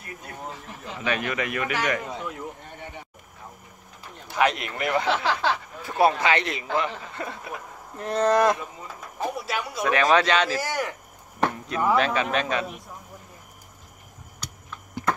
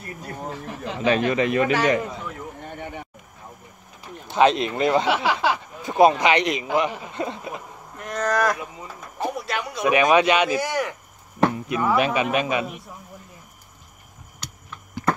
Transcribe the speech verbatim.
ได้อยู่ได้อยู่เรื่อยๆถ่ายเองเลยวะทุกกล่องถ่ายเองวะแสดงว่าญาติกินแบ่งกันแบ่งกัน